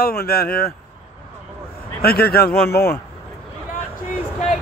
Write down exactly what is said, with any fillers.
Another one down here. I think here comes one more. We got cheesecake